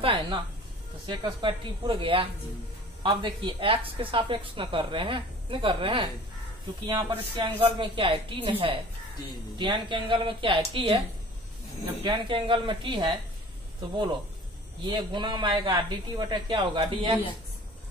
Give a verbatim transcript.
लगता है ना, तो सेक स्क्वायर टी पूरा गया। अब देखिए एक्स के सापेक्ष न कर रहे हैं, नहीं कर रहे हैं, क्योंकि यहाँ पर इसके एंगल में क्या है, टी न है, टेन के एंगल में क्या है, टी है। जब टेन के एंगल में टी है तो बोलो ये गुना में आएगा डी टी बटा क्या होगा, डी एक्स।